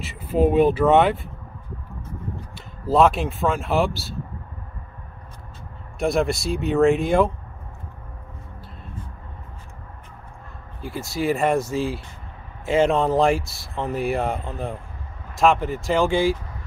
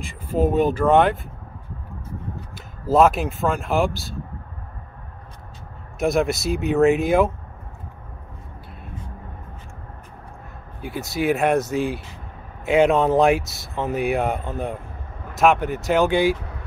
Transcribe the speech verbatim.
four-wheel drive, locking front hubs, does have a C B radio. You can see it has the add-on lights on the uh, on the top of the tailgate.